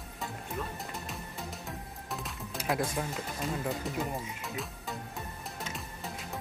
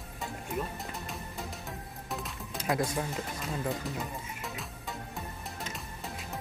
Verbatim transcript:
Ada standar standarnya.